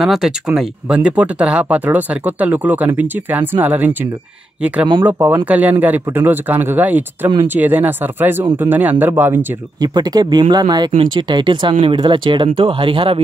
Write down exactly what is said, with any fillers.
తెచ్చుకున్నాయి. బందిపోటు తరహా పాత్రలో సరికొత్త లుక్లో కనిపించి ఫ్యాన్స్ ను అలరించిండు. ఈ క్రమంలో పవన్ కళ్యాణ్ గారి పుట్టినరోజు కానుకగా ఈ చిత్రం నుంచి ఏదైనా సర్ప్రైజ్ ఉంటుందని అందరూ భావించారు. ఇప్పటికే భీమ్లా నాయక్ నుంచి టైటిల్ సాంగ్ ని విడుదల చేయడంతో హరిహర